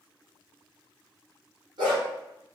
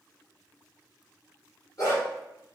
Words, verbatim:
(no speech)